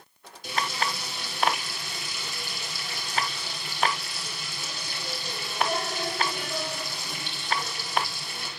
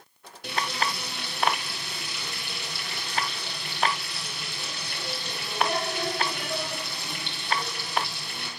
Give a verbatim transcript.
(no speech)